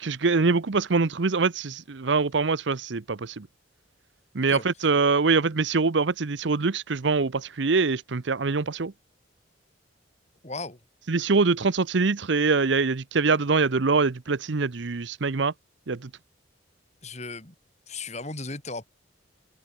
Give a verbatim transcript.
que je gagnais beaucoup parce que mon entreprise, en fait, vingt euros par mois, tu vois, c'est pas possible. Mais en fait, euh, oui, en fait, mes sirops, bah, en fait, c'est des sirops de luxe que je vends aux particuliers et je peux me faire un million par sirop. Waouh. C'est des sirops de trente centilitres et il euh, y, y a du caviar dedans, il y a de l'or, il y a du platine, il y a du smegma, il y a de tout. Je... je suis vraiment désolé de t'avoir